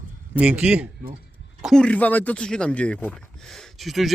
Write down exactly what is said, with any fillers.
Miękki? No. Kurwa, no to co się tam dzieje, chłopie? Czyś tu